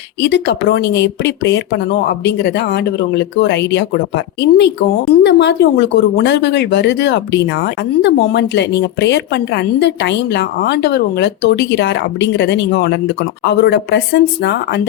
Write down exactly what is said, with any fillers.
இதுக்கப்புறம் நீங்க எப்படி ப்ரேயர் பண்ணணும் அப்படிங்கறத ஆண்டவர் உங்களுக்கு ஒரு ஐடியா கொடுப்பார். இன்னைக்கும் இந்த மாதிரி உங்களுக்கு ஒரு உணர்வுகள் வருது அப்படின்னா அந்த மொமெண்ட்ல நீங்க ப்ரேயர் பண்ற அந்த டைம்ல ஆண்டவர் உங்களை தொடுகிறார் அப்படிங்கறத நீங்க உணர்ந்துக்கணும். அவரோட பிரசன்ஸ்னா அந்த